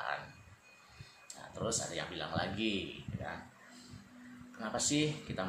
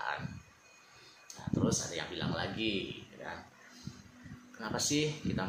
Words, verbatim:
Nah, terus ada yang bilang lagi, kan, kenapa sih kita